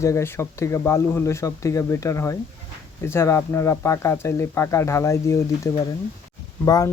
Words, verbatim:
জায়গায় সব থেকে বালু হলে সব থেকে বেটার হয়। এছাড়া আপনারা পাকা চাইলে পাকা ঢালাই দিয়েও দিতে পারেন। বাউন্ডারি